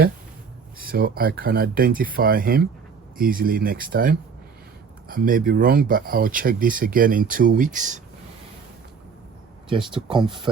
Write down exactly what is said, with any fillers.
so I can identify him easily next time. I may be wrong, but I'll check this again in two weeks just to confirm.